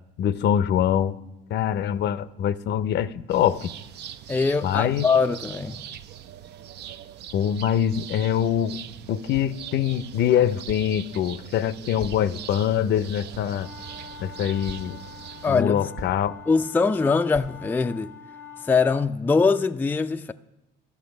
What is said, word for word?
do São João. Caramba, vai ser uma viagem top. Eu Mas, adoro também. pô, mas é o, o que tem de evento? Será que tem algumas bandas nessa, nessa aí no Olha, local? o São João de Arco Verde serão doze dias de festa.